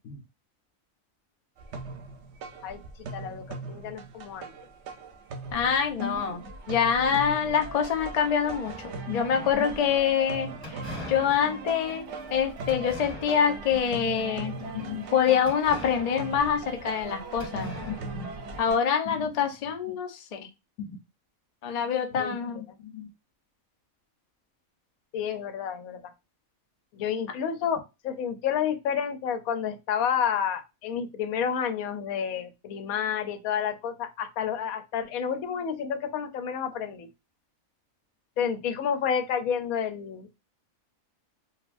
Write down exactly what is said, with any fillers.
Ay, chica, la educación ya no es como antes. Ay, no, ya las cosas han cambiado mucho. Yo me acuerdo que yo antes, este, yo sentía que podía uno aprender más acerca de las cosas. Ahora la educación, no sé, no la veo Sí, es tan... verdad. Sí, es verdad, es verdad. Yo incluso se sintió la diferencia cuando estaba en mis primeros años de primaria y toda la cosa, hasta, los, hasta en los últimos años siento que fue lo que menos aprendí. Sentí cómo fue decayendo el,